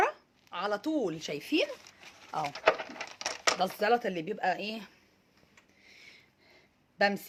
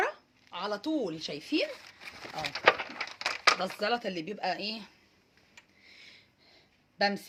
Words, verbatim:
على طول. شايفين اهو، ده الزلط اللي بيبقى ايه بمسك